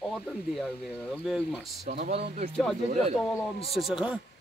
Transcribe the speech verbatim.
Adın diye vermez. Dana balon da üstü. Ya gel tavalağımız sesek ha?